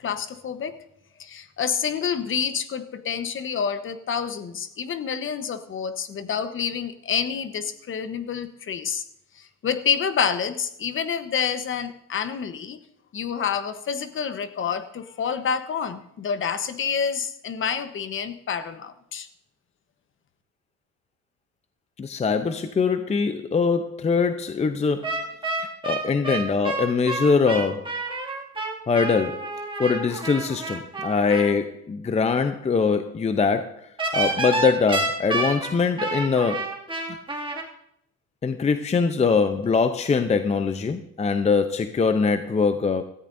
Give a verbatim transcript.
claustrophobic? A single breach could potentially alter thousands, even millions of votes without leaving any discernible trace. With paper ballots, even if there's an anomaly, you have a physical record to fall back on. The audacity is, in my opinion, paramount. The cybersecurity uh, threats, it's a uh, intent, uh, a major uh, hurdle for a digital system. I grant uh, you that, uh, but that uh, advancement in uh, encryption's uh, blockchain technology and uh, secure network. Uh,